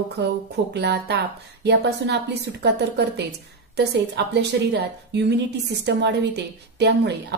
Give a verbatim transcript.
खव, खोकला, ताप यापासून आपली सुटका तर करतेच, तसेच आपल्या शरीरात इम्युनिटी सिस्टम वाढविते. त्यामुळे